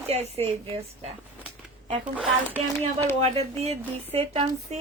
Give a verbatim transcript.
চাইছে এই ড্রেসটা। এখন কালকে আমি আবার অর্ডার দিয়ে দুই সেট আনছি।